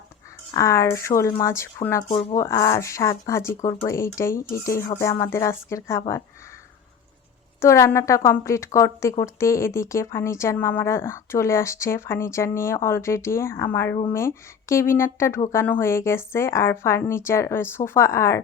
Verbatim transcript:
আর শোল মাছ ভুনা করব আর শাক ভাজি করব, এইটাই এইটাই হবে আমাদের আজকের খাবার। তো রান্নাটা কমপ্লিট করতে করতে এদিকে ফার্নিচার মামারা চলে আসছে। ফার্নিচার নিয়ে অলরেডি আমার রুমে কেবিনেটটা ঢোকানো হয়ে গেছে, আর ফার্নিচার সোফা আর